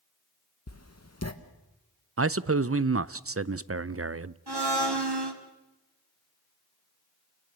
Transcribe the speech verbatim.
"I suppose we must," said Miss Berengaria.